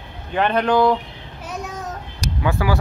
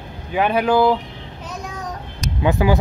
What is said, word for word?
यार hello hello मस्त मस्त